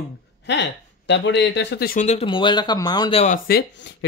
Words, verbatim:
হ্যাঁ, তারপরে এটার সাথে সুন্দর একটা মোবাইল রাখা মাউন্ট দেওয়া আছে।